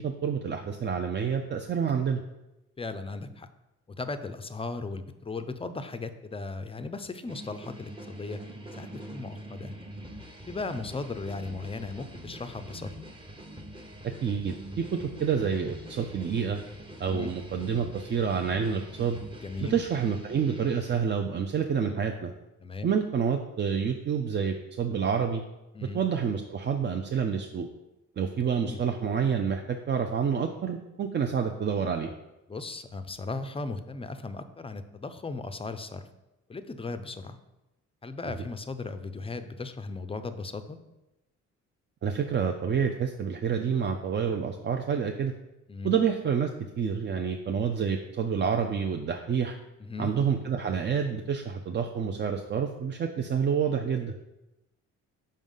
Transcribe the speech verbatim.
بتربط الأحداث العالمية بتأثيرها عندنا. فعلًا عندك حق، متابعة الأسعار والبترول بتوضح حاجات كده يعني، بس في مصطلحات الاقتصادية ساعات بتكون معقدة، في بقى مصادر يعني معينة ممكن تشرحها ببساطة؟ أكيد في كتب كده زي اقتصاد في دقيقة أو إمم، مقدمة قصيرة عن علم الاقتصاد جميل، بتشرح المفاهيم بطريقة سهلة وبأمثلة كده من حياتنا. تمام، كمان قنوات يوتيوب زي اقتصاد بالعربي إمم، بتوضح المصطلحات بأمثلة من السوق. لو في بقى جميل. مصطلح معين محتاج تعرف عنه أكتر ممكن أساعدك تدور عليه. بُص، أنا بصراحة مهتم أفهم أكتر عن التضخم وأسعار الصرف، وليه بتتغير بسرعة. هل بقى في صحيح. مصادر أو فيديوهات بتشرح الموضوع ده ببساطة؟ على فكرة طبيعي تحس بالحيرة دي مع تغير الأسعار فجأة كده، إمم، وده بيحصل لناس كتير. يعني قنوات زي اقتصاد بالعربي والدحيح اهم، عندهم كده حلقات بتشرح التضخم وسعر الصرف بشكل سهل وواضح جدا.